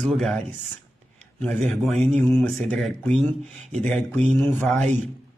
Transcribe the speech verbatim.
lugares. Não é vergonha nenhuma ser drag queen, e drag queen não vai